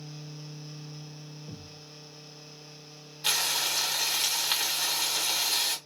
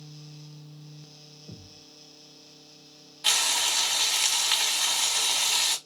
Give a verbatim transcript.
(no speech)